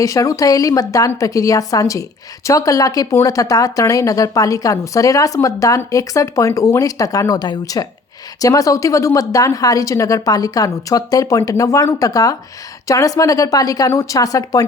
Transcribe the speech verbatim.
શરૂ થયેલી મતદાન પ્રક્રિયા સાંજે છ કલાકે પૂર્ણ થતાં ત્રણેય નગરપાલિકાનું સરેરાશ મતદાન એકસઠ પોઈન્ટ ઓગણીસ ટકા નોંધાયું છે, જેમાં સૌથી વધુ મતદાન હારીજ નગરપાલિકાનું છોતેર પોઈન્ટ નવ્વાણું ટકા, ચાણસ્મા નગરપાલિકાનું છાસઠ પોઈન્ટ